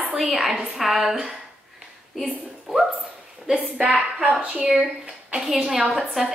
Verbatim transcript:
Lastly, I just have these, whoops, this back pouch here. Occasionally I'll put stuff